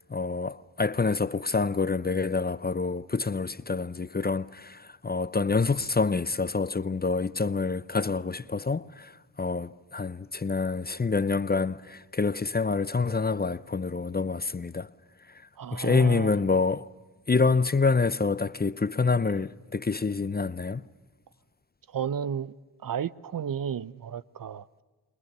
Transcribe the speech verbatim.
어, 아이폰에서 복사한 거를 맥에다가 바로 붙여놓을 수 있다든지 그런 어, 어떤 연속성에 있어서 조금 더 이점을 가져가고 싶어서 어, 한 지난 십몇 년간 갤럭시 생활을 청산하고 아이폰으로 넘어왔습니다. 혹시 아, A님은 뭐 이런 측면에서 딱히 불편함을 느끼시지는 않나요? 저는 아이폰이 뭐랄까,